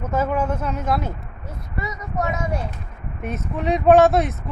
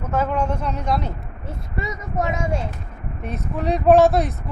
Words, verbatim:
কোথায় পড়াতেছো আমি জানি। স্কুলে তো পড়াবে। তো স্কুলে পড়া তো স্কুল